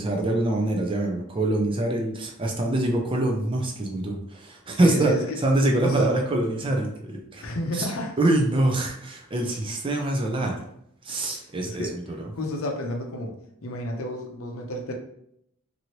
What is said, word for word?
de alguna manera, ya colonizar el... ¿Hasta dónde llegó Colón? No, es que es muy duro. ¿Hasta, ¿hasta dónde llegó la palabra colonizar? Increíble. Uy, no, el sistema solar es, es muy duro. Justo estaba pensando como, imagínate vos, vos meterte